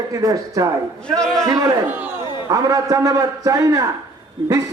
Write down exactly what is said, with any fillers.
একটি দেশ চাই। কি বলেন? আমরা চাঁদাবাজ চাই না।